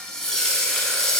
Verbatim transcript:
(no speech)